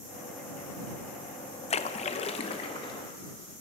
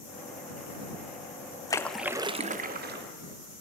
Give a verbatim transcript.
(no speech)